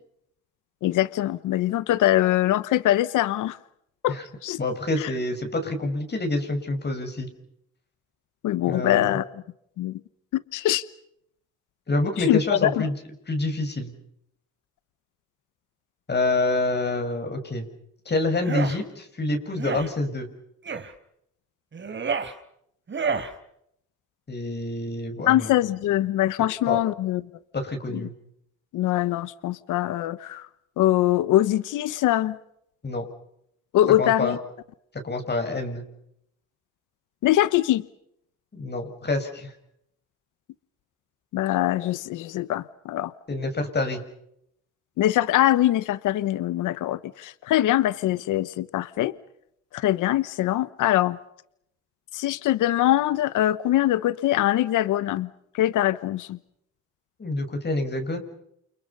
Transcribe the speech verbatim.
Exactement. Bah, dis donc, toi, tu as, heu, l'entrée, plat, dessert, hein? Bon après c'est c'est pas très compliqué les questions que tu me poses aussi. Oui, bon, bah, Heu mmh. J'avoue que mes questions, elles sont plus d plus difficiles. Heu, OK. Quelle reine d'Égypte fut l'épouse de Ramsès deux? Et voilà donc Ramsès heu, deux, bah, pas franchement, heu, pas très connu. ouais, non, je pense pas, heu, O Ositis? Non. O Ça commence Otari? par ça commence par un N. Néfertiti? Non, presque. Bah, je sais je sais pas, alors. C'est Néfertari. Néfert ah oui, Néfertari, né bon d'accord, OK. Très bien, bah, c'est c'est c'est parfait. Très bien, excellent. Alors, si je te demande, heu, combien de côtés a un hexagone? Quelle est ta réponse? De côtés un hexagone?